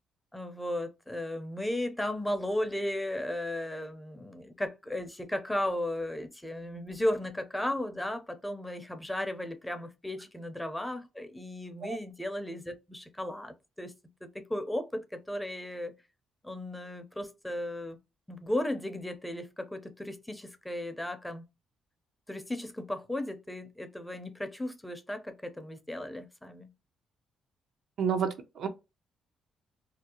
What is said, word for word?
А, вот, э, мы там мололи, эм, как эти какао, эти зерна какао, да, потом мы их обжаривали прямо в печке на дровах, и мы делали из этого шоколад. То есть это такой опыт, который он, э, просто в городе где-то или в какой-то туристической, да, ком туристическом походе ты этого не прочувствуешь так, как это мы сделали сами. Но вот, м